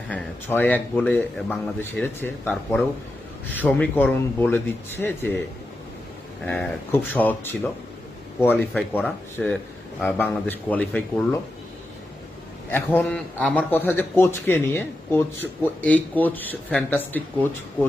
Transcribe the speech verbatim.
হ্যাঁ ছয় এক গোলে বাংলাদেশ হেরেছে, তারপরেও সমীকরণ বলে দিচ্ছে যে খুব সহজ ছিল কোয়ালিফাই করা, সে বাংলাদেশ কোয়ালিফাই করলো। এখন আমার কথা যে কোচকে নিয়ে, কোচ এই কোচ ফ্যান্টাস্টিক কোচ কোচ